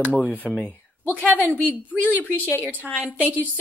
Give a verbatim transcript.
The movie for me. Well, Kevin, we really appreciate your time. Thank you so